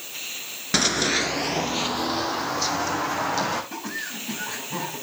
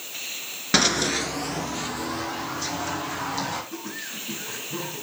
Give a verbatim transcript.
(no speech)